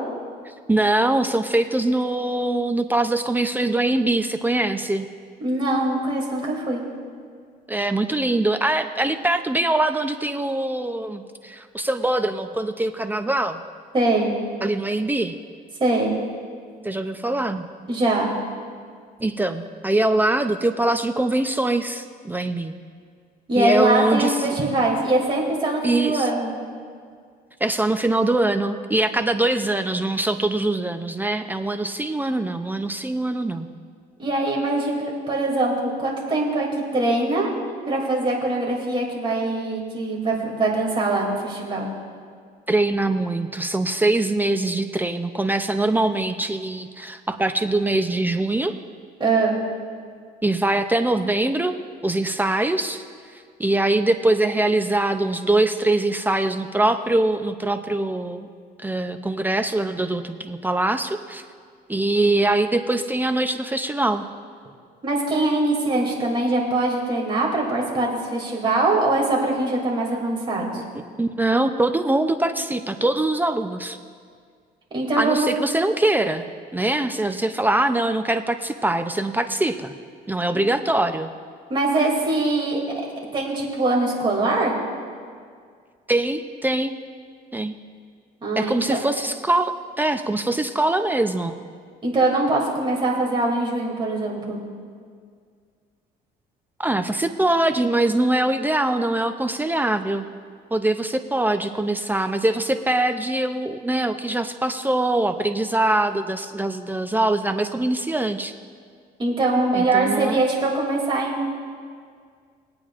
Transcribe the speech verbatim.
Não, são feitos no, no Palácio das Convenções do A M B, você conhece? Não, não conheço, nunca fui. É muito lindo. Ah, é ali perto, bem ao lado onde tem o, o Sambódromo, quando tem o carnaval, Sei, ali no A M B. sei, Você já ouviu falar? já. Então, aí ao lado tem o Palácio de Convenções do A M B. E E aí é lá onde. tem os festivais. E é sempre só no fim do Isso. ano. É só no final do ano. E é a cada dois anos, não são todos os anos, né? É um ano sim, um ano não. Um ano sim, um ano não. E aí, mas, tipo, por exemplo, quanto tempo é que treina pra fazer a coreografia que vai, que vai, vai dançar lá no festival? Treina muito. São seis meses de treino. Começa normalmente em- a partir do mês de junho e vai até novembro, os ensaios. E aí depois é realizado uns dois, três ensaios no próprio, no próprio eh, congresso, lá no, do- do- no palácio. E aí depois tem a noite do festival. Mas quem é iniciante também já pode treinar para participar desse festival ou é só para quem já está mais avançado? Não, todo mundo participa, todos os alunos. Então A não ser que você vamos. não queira, né? Se você falar, ah, não, eu não quero participar, e você não participa. Não é obrigatório. Mas esse tem tipo ano escolar? Tem, tem, tem. É Ah, como se fosse então. escola, é como se fosse escola mesmo. Então eu não posso começar a fazer aula em junho, por exemplo. Ah, você pode, mas não é o ideal, não é o aconselhável. Poder você pode começar, mas aí você perde o, né, o que já se passou, o aprendizado das, das, das aulas, ainda mais como iniciante. Então o melhor Então, seria tipo eu começar em